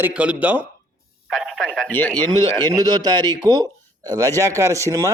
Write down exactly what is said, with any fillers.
కలుద్దాం. ఎనిమిదో ఎనిమిదో తారీఖు రజాకార్ సినిమా